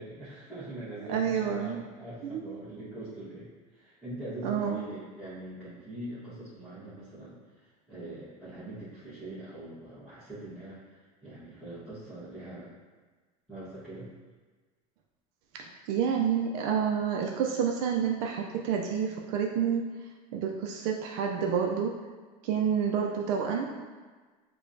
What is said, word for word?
ايوه. عارفة عارفة بقول لك وصلوا لإيه. أنت أساسا قولي اه. لي، يعني كان في قصص معينة مثلا آه، ألهمتك في شيء، أو أو حسيت إنها يعني قصة لها مغزى كده؟ يعني آه القصة مثلا اللي انت حكيتها دي فكرتني بقصة حد برضو كان برضو توأم.